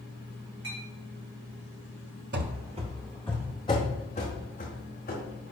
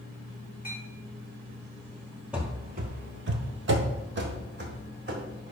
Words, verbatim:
(no speech)